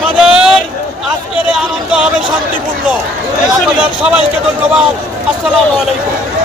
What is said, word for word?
আমাদের আজকের এই আনন্দ হবে শান্তিপূর্ণ। আপনাদের সবাইকে ধন্যবাদ। আসসালামু আলাইকুম।